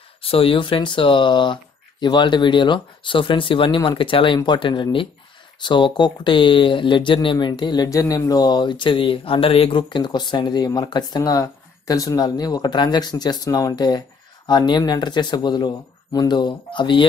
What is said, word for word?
So ఇవి friends ఇవాళ వీడియోలో. సో ఫ్రెండ్స్ ఇవన్నీ మనకి చాలా ఇంపార్టెంట్ అండి. సో ఒక్కొక్కటి లెడ్జర్ నేమ్ ఏంటి, లెడ్జర్ నేమ్లో ఇచ్చేది అండర్ ఏ గ్రూప్ కిందకి వస్తాయి అనేది మనకు ఖచ్చితంగా తెలుసుండాలని. ఒక ట్రాన్సాక్షన్ చేస్తున్నామంటే ఆ నేమ్ని ఎంటర్ చేసే బదులు ముందు అవి ఏ